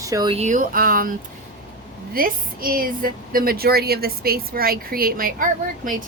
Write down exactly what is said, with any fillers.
show you. Um, this is the majority of the space where I create my artwork, my